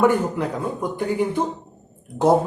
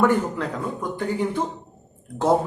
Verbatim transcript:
হোক না কেন প্রত্যেকে কিন্তু গভর্নমেন্ট